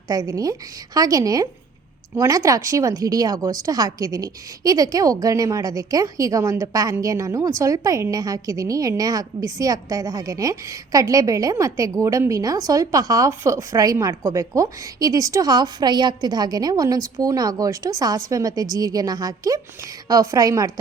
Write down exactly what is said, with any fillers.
ಹಾಕ್ತಾಯಿದ್ದೀನಿ. ಹಾಗೆಯೇ ಒಣ ದ್ರಾಕ್ಷಿ ಒಂದು ಹಿಡಿ ಆಗೋಷ್ಟು ಹಾಕಿದ್ದೀನಿ. ಇದಕ್ಕೆ ಒಗ್ಗರಣೆ ಮಾಡೋದಕ್ಕೆ ಈಗ ಒಂದು ಪ್ಯಾನ್ಗೆ ನಾನು ಒಂದು ಸ್ವಲ್ಪ ಎಣ್ಣೆ ಹಾಕಿದ್ದೀನಿ. ಎಣ್ಣೆ ಹಾಕಿ ಬಿಸಿ ಆಗ್ತಾಯಿದೆ. ಹಾಗೆಯೇ ಕಡಲೆಬೇಳೆ ಮತ್ತು ಗೋಡಂಬಿನ ಸ್ವಲ್ಪ ಹಾಫ್ ಫ್ರೈ ಮಾಡ್ಕೋಬೇಕು. ಇದಿಷ್ಟು ಹಾಫ್ ಫ್ರೈ ಆಗ್ತಿದ್ದ ಹಾಗೆಯೇ ಒಂದೊಂದು ಸ್ಪೂನ್ ಆಗೋಷ್ಟು ಸಾಸಿವೆ ಮತ್ತು ಜೀರಿಗೆನ ಹಾಕಿ ಫ್ರೈ ಮಾಡ್ತಾ